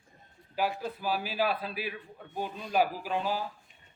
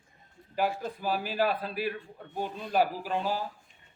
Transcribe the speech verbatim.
doctor Swaminathan ਦੀ report ਨੂੰ ਲਾਗੂ ਕਰਾਉਣਾ